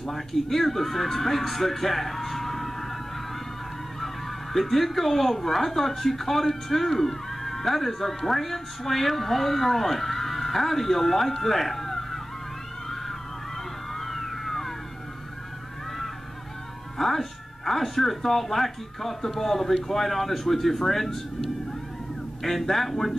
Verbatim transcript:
Lackey near the fence makes the catch. It did go over. I thought she caught it too. That is a grand slam home run. How do you like that? I, I sure thought Lackey caught the ball, to be quite honest with you, friends. And that one